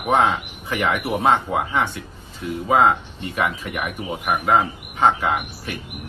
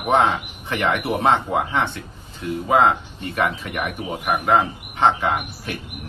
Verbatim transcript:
ว่าขยายตัวมากกว่าห้าสิบถือว่ามีการขยายตัวทางด้านภาคการผลิต